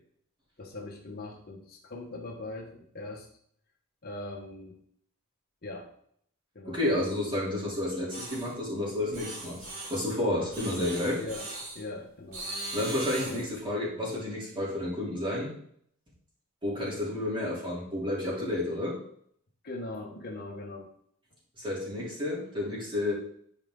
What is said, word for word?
Das habe ich gemacht und es kommt aber bald erst. Ähm, ja, genau. Okay, also sozusagen das, was du als letztes gemacht hast oder was du als nächstes machst. Was du vorhast, immer sehr geil. Ja, ja, genau. Dann ist wahrscheinlich die nächste Frage, was wird die nächste Frage für deinen Kunden sein? Wo kann ich darüber mehr erfahren? Wo bleibe ich up to date, oder? Genau, genau, genau. Das heißt, die nächste, der nächste